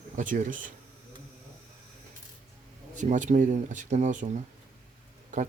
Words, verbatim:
Açıyoruz. Sim açma yerinin açıktan daha sonra kart